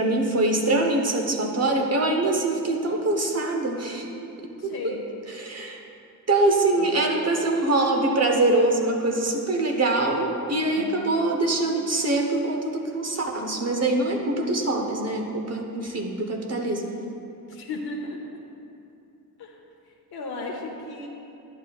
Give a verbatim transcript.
Para mim foi extremamente satisfatório. Eu ainda assim fiquei tão cansada. Sei. Então, assim, era pra ser um hobby prazeroso, uma coisa super legal. E aí acabou deixando de ser por conta do cansaço. Mas aí não é culpa dos hobbies, né? É culpa, enfim, do capitalismo. Eu acho que